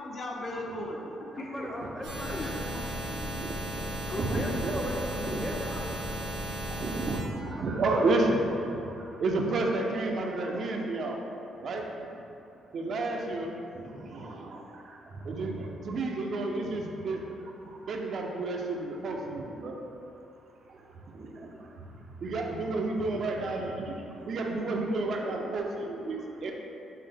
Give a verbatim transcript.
Down really cool. People are oh, listen. It's a plus that came out of that win for y'all, right? Because last year, it just, to me, it's going, it's just, it's, Baker got to do that shit in the postseason, bro. He got to do what he's doing right now. He got to do what he's doing right now in the postseason.